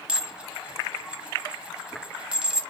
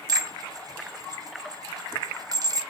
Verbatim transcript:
(no speech)